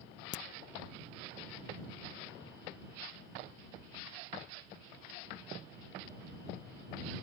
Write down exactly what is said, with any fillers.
(no speech)